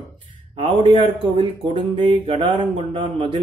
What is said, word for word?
ஆவுடையார் கோவில் கொடுங்கை கடாரங்கொண்டான் மதில்